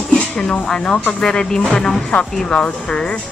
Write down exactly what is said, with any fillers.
is nung ano, pagre-redeem ko ng Shopee voucher.